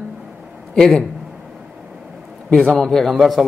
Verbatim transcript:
edin. Bir zaman Peygamber sallallahu